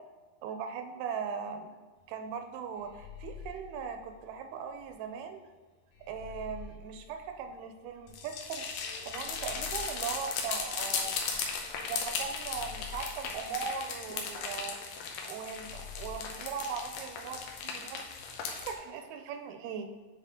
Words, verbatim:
وبحب كان برضو في فيلم كنت بحبه قوي زمان. آم، مش فاكرة كان الفيلم فيلم الرامي تقريبا اللي هو بتاع آه، لما كان مش عارفة الأمور وال وال- وبيلعب عروض اللي هو كتير. مش فاكرة كان اسم الفيلم ايه.